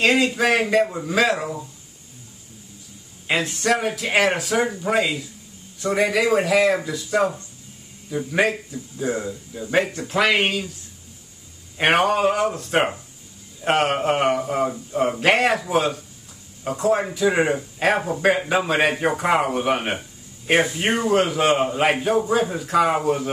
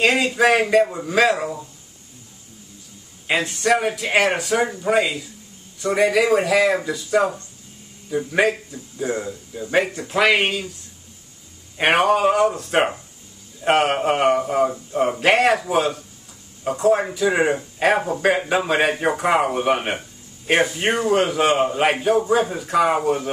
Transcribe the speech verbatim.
anything that was metal and sell it at a certain place so that they would have the stuff to make the, the, to make the planes and all the other stuff. Uh, uh, uh, uh, gas was according to the alphabet number that your car was under. If you was, uh, like Joe Griffin's car was